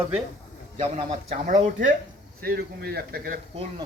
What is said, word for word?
হবে, যেমন আমার চামড়া ওঠে সেই রকমই একটা করে খোল